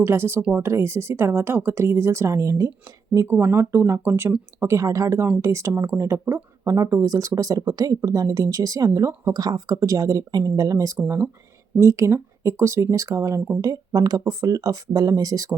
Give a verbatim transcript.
Two glasses of water వేసేసి తర్వాత ఒక త్రీ విజిల్స్ రానియండి. మీకు వన్ ఆర్ టూ నాకు కొంచెం ఓకే హార్డ్ హార్డ్గా ఉంటే ఇష్టం అనుకునేటప్పుడు వన్ ఆర్ టూ విజిల్స్ కూడా సరిపోతాయి. ఇప్పుడు దాన్ని దించేసి అందులో ఒక half cup jaggery I mean బెల్లం వేసుకున్నాను. మీకైనా ఎక్కువ స్వీట్నెస్ కావాలనుకుంటే వన్ కప్ ఫుల్ ఆఫ్ బెల్లం వేసేసుకోండి.